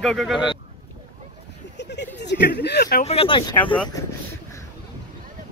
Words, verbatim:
Go, go, go, go. I hope I got that on camera.